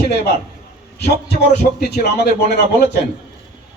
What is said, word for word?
ছিল এবার, সবচেয়ে বড় শক্তি ছিল। আমাদের বোনেরা বলেছেন